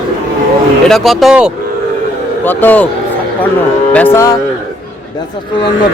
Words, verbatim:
এটা কত কত ছাপ্পান্ন বেচা বেচা চুয়ান্ন